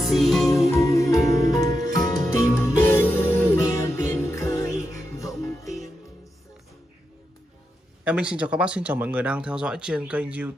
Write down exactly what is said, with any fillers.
xin tìm đến nghĩa biển khơi vọng tiếng. Em Minh xin chào các bác, xin chào mọi người đang theo dõi trên kênh YouTube